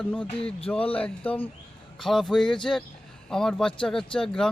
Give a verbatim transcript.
নদীর জল একদম খারাপ হয়ে গেছে। আমার বাচ্চা কাচ্চা গ্রাম